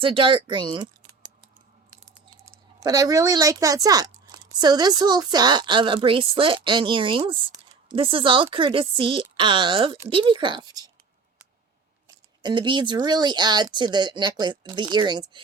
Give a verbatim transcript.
It's a dark green. But I really like that set. So this whole set of a bracelet and earrings, this is all courtesy of Bebycraft. And the beads really add to the necklace, the earrings.